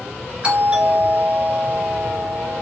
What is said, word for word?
(no speech)